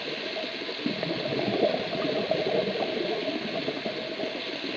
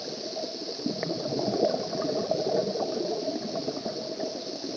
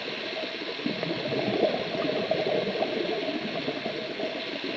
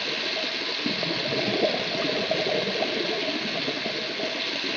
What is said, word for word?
(no speech)